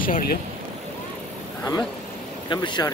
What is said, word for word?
شهر اليوم؟ محمد كم بالشهر؟